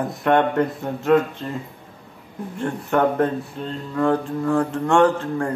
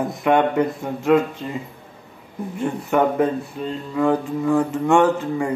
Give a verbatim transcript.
Sabe, Sabe, sabe, sabe,